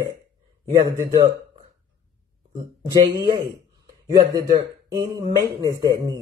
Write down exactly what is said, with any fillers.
You have to deduct J E A. You have to deduct any maintenance that needs